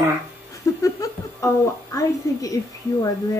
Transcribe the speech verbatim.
Oh, I think if you are there